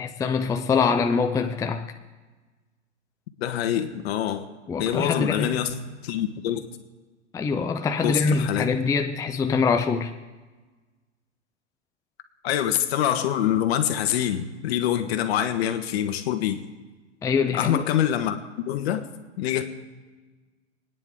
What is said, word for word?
تحسها متفصلة على الموقف بتاعك. ده حقيقي اه. هي واكتر حد معظم الاغاني بيعمل، اصلا ايوه اكتر حد توصف بيعمل الحاجات الحالات. ديت تحسه تامر عاشور. ايوه بس تامر عاشور رومانسي حزين، ليه لون كده معين بيعمل فيه مشهور بيه. ايوه دي احمد حقيقة. كامل لما عمل اللون ده نجح.